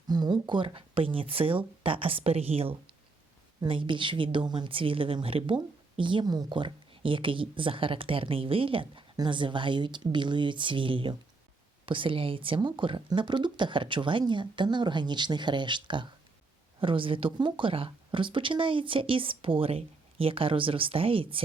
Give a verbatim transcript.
мукор, пеніцил та аспергіл. Найбільш відомим цвілевим грибом є мукор, який за характерний вигляд називають білою цвіллю. Поселяється мукор на продуктах харчування та на органічних рештках. Розвиток мукора розпочинається із спори, яка розростається